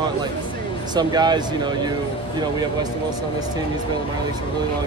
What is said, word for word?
Like some guys, you know, you you know, we have Weston Wilson on this team. He's been in the minor leagues for a really long